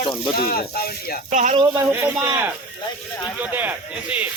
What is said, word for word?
સોન બધું છે તો હારું હો ભાઈ હુકમમાં